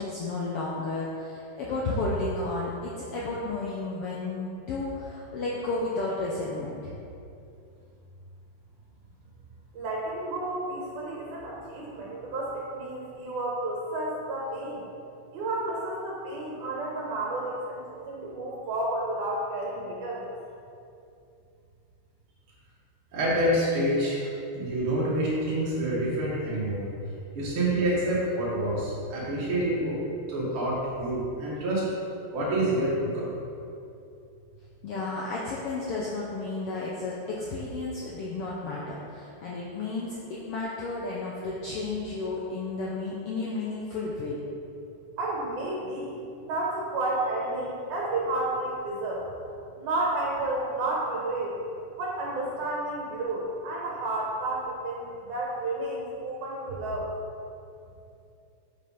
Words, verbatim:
is no longer about holding on, it's about knowing when to let go without resentment. Letting go peacefully is an achievement because it means you have processed the pain. You have processed the pain, honored the memories, and chosen to move forward without carrying bitterness. At that stage, you don't wish things were different anymore. You simply accept what was, appreciate who to- taught you, and trust what is yet to come. Yeah, acceptance does not mean the ex- experience did not matter, and it means it mattered enough to change you in the mean in a meaningful way. And maybe that's a quiet ending every heartbreak deserves. Not anger, not regret, but understanding growth and a heart that, remain, that remains open to love.